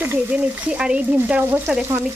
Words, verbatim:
একটু ভেজে নিচ্ছি। আর এই ডিমটার অবস্থা দেখো, আমি